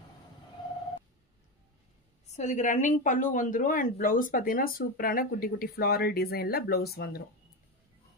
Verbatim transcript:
So இதுக்கு running பல்லு வந்துடும். அண்ட் ப்ளவுஸ் பார்த்தீங்கன்னா சூப்பரான குட்டி குட்டி ஃப்ளாரல் டிசைனில் ப்ளவுஸ் வந்துடும்.